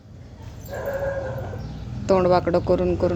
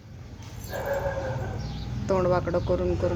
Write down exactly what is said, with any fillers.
तोंड वाकडं करून करून